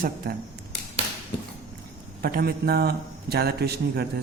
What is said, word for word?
सकता है, बट हम इतना ज़्यादा ट्विस्ट नहीं करते।